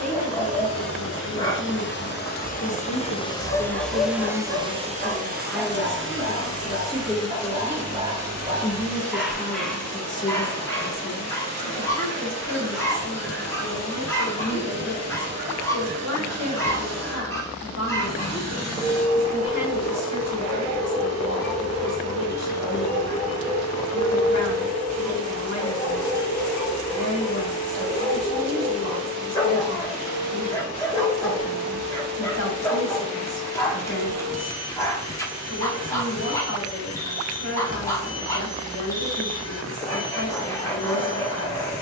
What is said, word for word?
What about the creativity? This weekend was spent filling in the recipe with ideas people were too busy to write. I used the time to observe listening. It helped establish trust and nurture new ideas. Plus, volunteering at the club bonded people. If we handled certain projects alone, the first week would be boring. But the ground, getting the money worked very well. So opportunities arose and strategize leaders again to help citizens organize. Collecting willpower, storytelling, adapting one technique, and constantly losing time